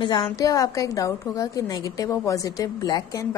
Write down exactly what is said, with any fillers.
मैं जानती हूँ अब आपका एक डाउट होगा कि नेगेटिव और पॉजिटिव ब्लैक एंड